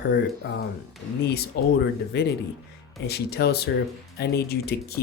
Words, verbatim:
her um, niece owed her divinity, and she tells her, I need you to keep